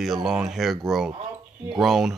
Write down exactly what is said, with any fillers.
A long hair growth grown